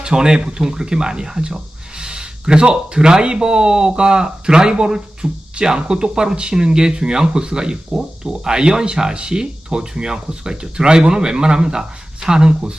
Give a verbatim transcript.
전에 보통 그렇게 많이 하죠. 그래서 드라이버가 드라이버를 죽지 않고 똑바로 치는 게 중요한 코스가 있고 또 아이언샷이 더 중요한 코스가 있죠. 드라이버는 웬만하면 다 사는 코스.